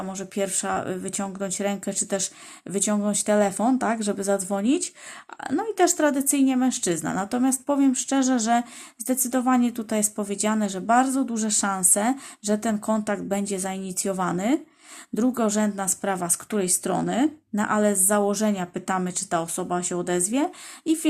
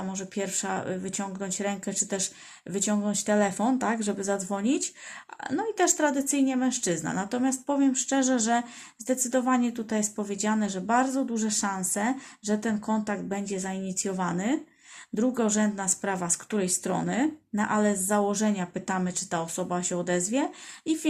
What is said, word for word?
może pierwsza wyciągnąć rękę, czy też wyciągnąć telefon, tak, żeby zadzwonić. No i też tradycyjnie mężczyzna. Natomiast powiem szczerze, że zdecydowanie tutaj jest powiedziane, że bardzo duże szanse, że ten kontakt będzie zainicjowany. Drugorzędna sprawa z której strony, no ale z założenia pytamy, czy ta osoba się odezwie i